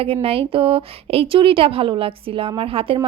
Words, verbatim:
লাগে নাই। তো এই চুড়িটা ভালো লাগছিল, আমার হাতের